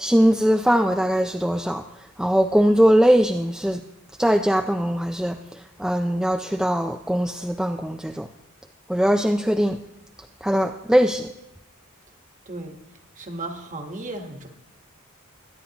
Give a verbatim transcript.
薪资范围大概是多少，然后工作类型是在家办公还是嗯要去到公司办公这种，我觉得要先确定它的类型。对，什么行业很重要。